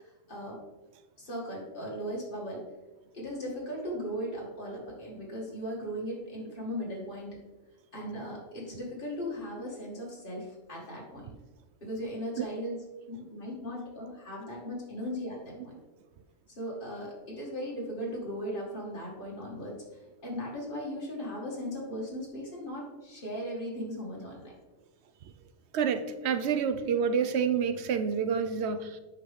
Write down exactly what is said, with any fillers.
uh, circle or lowest bubble, it is difficult to grow it up all up again because you are growing it in from a middle point, and uh, it's difficult to have a sense of self at that point because your inner child is might not uh, have that much energy at that point. So uh, it is very difficult to grow it up from that point onwards, and that is why you should have a sense of personal space and not share everything so much online. Correct. Absolutely. What you're saying makes sense because uh,